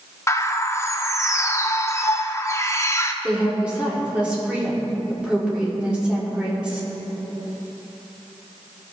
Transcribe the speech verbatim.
They have besides less freedom, appropriateness, and grace.